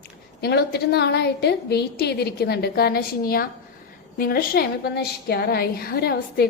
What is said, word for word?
നിങ്ങൾ ഒത്തിരി നാളായിട്ട് വെയിറ്റ് ചെയ്തിരിക്കുന്നുണ്ട്. കാരണം ഷിനിയ, നിങ്ങളുടെ ക്ഷമ ഇപ്പം നശിക്കാറായി. ഒരവസ്ഥയെ